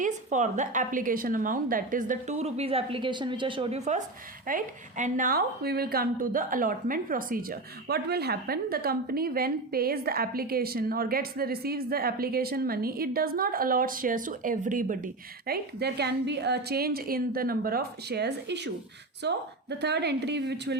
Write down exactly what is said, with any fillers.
is for the application amount, that is the two rupees application which I showed you first, right? And now we will come to the allotment procedure. What will happen? The company when pays the application or gets the receives the application money, it does not allot shares to everybody, right? There can be a change in the number of shares issued. So the third entry which will